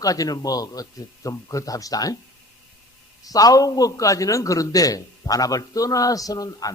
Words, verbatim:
까지는 뭐 좀 그렇다 합시다. 싸운 것까지는 그런데 반합을 떠나서는 안